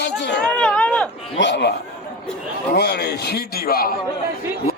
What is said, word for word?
वाह वाह तुम्हारे सीटी वाह